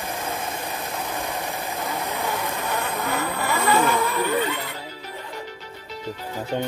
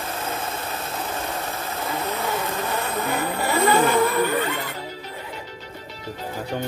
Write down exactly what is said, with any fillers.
Tuh, langsung